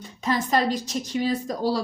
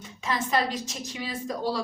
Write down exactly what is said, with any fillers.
tensel bir çekiminiz de olabilir.